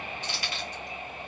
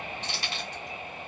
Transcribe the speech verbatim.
(no speech)